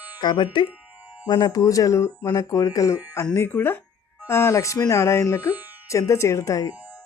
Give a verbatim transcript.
కాబట్టి మన పూజలు మన కోరికలు అన్నీ కూడా ఆ లక్ష్మీనారాయణులకు చెంత చేరుతాయి.